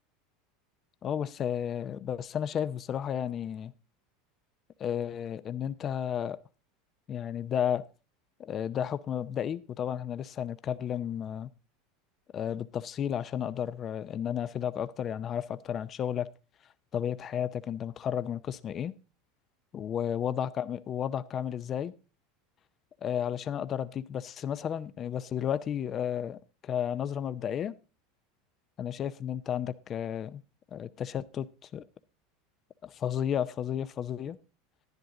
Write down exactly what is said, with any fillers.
اه بس بس انا شايف بصراحة يعني آه، ان انت يعني ده آه، ده حكم مبدئي، وطبعا احنا لسه هنتكلم آه، بالتفصيل عشان اقدر آه، ان انا افيدك اكتر، يعني هعرف اكتر عن شغلك، طبيعة حياتك، انت متخرج من قسم ايه، ووضعك عامل- ووضعك عامل ازاي، آه، علشان اقدر اديك بس مثلا آه، بس دلوقتي آه، كنظرة مبدئية انا شايف ان انت عندك آه، آه، تشتت فظيع فظيع فظيع.